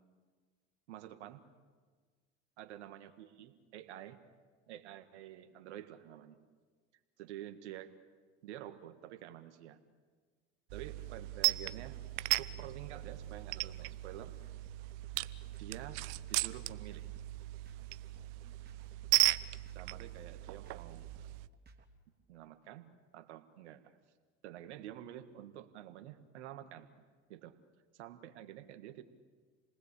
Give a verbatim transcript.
masa depan, ada namanya Vivi, A I, A I Android lah namanya. Jadi dia dia robot tapi kayak manusia. Tapi pada akhirnya super singkat ya supaya nggak terlalu banyak spoiler. Dia disuruh memilih. Dampaknya kayak dia mau menyelamatkan atau enggak. Dan akhirnya dia memilih untuk anggapannya menyelamatkan gitu. Sampai akhirnya kayak dia